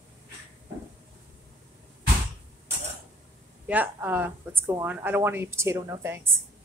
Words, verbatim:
Yeah, uh, let's go on. I don't want any potato, no thanks.